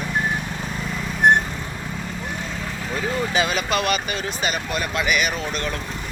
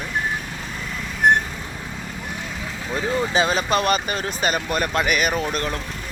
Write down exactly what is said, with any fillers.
ഒരു ഡെവലപ്പ് ആവാത്ത ഒരു സ്ഥലം പോലെ പഴയ റോഡുകളും